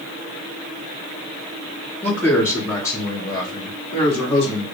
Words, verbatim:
"Look there," said Maximilian, laughing, "there is her husband.